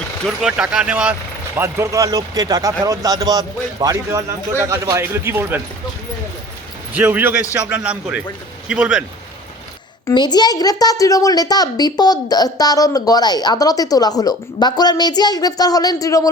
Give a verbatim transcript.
জোর করে টাকা নেওয়া, মারধর করা লোককে টাকা ফেরত না দেওয়া, বাড়ি দেওয়ার নাম করে টাকা দেওয়া, এগুলো কি বলবেন? যে অভিযোগ এসছে আপনার নাম করে, কি বলবেন? মেজিয়ায় গ্রেপ্তার তৃণমূল নেতা বিপদ তারণ গড়াই আদালতে তোলা হলো। বাঁকুড়ার মেজিয়ায় গ্রেপ্তার হলেন তৃণমূল